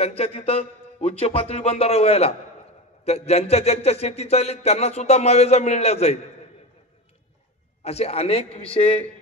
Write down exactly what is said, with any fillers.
त्यांच्या तिथं उच्च पातळी बंधारा व्हायला, ज्यांच्या ज्यांच्या शेती चालेल त्यांना सुद्धा मावेजा मिळला जाईल. असे अनेक विषय